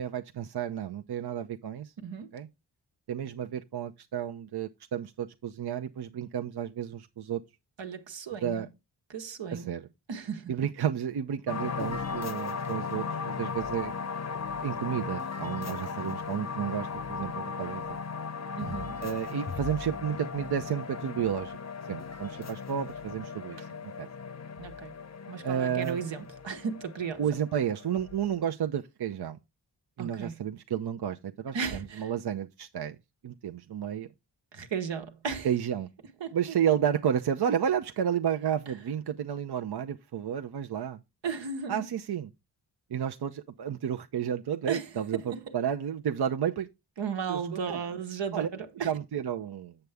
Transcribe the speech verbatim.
Amanhã vai descansar, não, não tem nada a ver com isso, Uhum. ok? Tem mesmo a ver com a questão de gostamos todos de cozinhar e depois brincamos às vezes uns com os outros Olha que da sonho, que a sonho. sério. E brincamos e brincamos então uns com com os outros, muitas vezes é em comida. Há um nós já sabemos que há um que não gosta, por exemplo, eu vou dar um exemplo. Uhum. Ah, e fazemos sempre muita comida, é sempre é tudo biológico, sempre. Vamos sempre às compras, fazemos tudo isso em casa. Ok. Mas qual é que era o Ah, exemplo? Estou o curiosa. exemplo é este, um não um não gosta de requeijão, e nós Ok. já sabemos que ele não gosta, então nós fizemos uma lasanha de vegetais e metemos no meio Requeijão. requeijão. Mas sem ele dar conta, dissemos: "Olha, vai lá buscar ali uma garrafa de vinho que eu tenho ali no armário, por favor, vais lá". "Ah, sim, sim". E nós todos a a meter o requeijão todo, né, estávamos a preparar, metemos lá no meio, depois Que ele chegou: "Então, maldosos, olha, adoro. já meteram